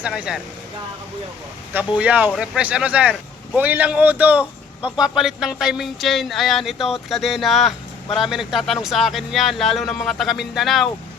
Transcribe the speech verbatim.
Saan kayo, sir? Kabuyaw po. Kabuyaw. Refresh ano, sir? Kung ilang odo, magpapalit ng timing chain. Ayan, ito, kadena. Marami nagtatanong sa akin yan, lalo ng mga taga Mindanao.